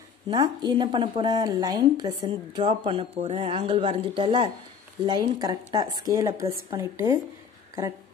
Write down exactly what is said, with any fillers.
நான் என்ன பண்ண போறேன் லைன் பிரஸ் டிரா பண்ண போறேன் ஆங்கிள் வரைஞ்சிட்டல லைன் கரெக்ட்டா ஸ்கேலை பிரஸ் பண்ணிட்டு கரெக்ட்